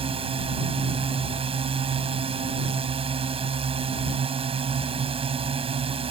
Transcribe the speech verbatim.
(no speech)